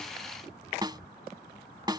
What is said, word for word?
(no speech)